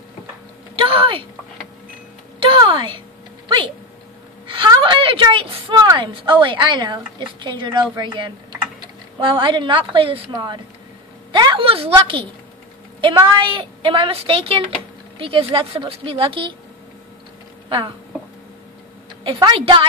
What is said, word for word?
Die! Die! Wait, how are there giant slimes? Oh wait, I know. Just change it over again. Well, I did not play this mod. That was lucky. Am I, am I mistaken? Because that's supposed to be lucky? Wow. If I die...